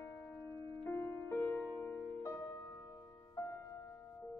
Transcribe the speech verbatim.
(no speech)